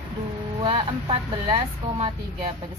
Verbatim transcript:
dua ratus empat belas koma tiga.